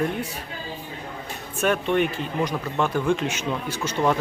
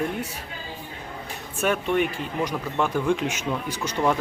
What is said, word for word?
Реліз – це той, який можна придбати виключно і скуштувати